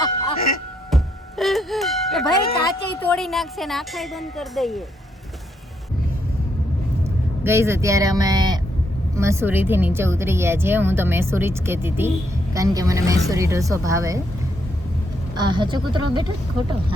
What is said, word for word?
ભાઈ કાચે તોડી નાખશે ને આખાઈ બંધ કરી દઈએ. ગઈસ અત્યારે અમે મસૂરી થી નીચે ઉતરી ગયા છે. હું તો મૈસૂરી જ કહેતી હતી કારણ કે મને મૈસૂરી ઢોસો ભાવે. આ હચો કૂતરો બેઠો ખોટો.